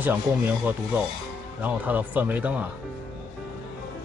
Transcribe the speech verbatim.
响共鸣和独奏，然后它的氛围灯啊，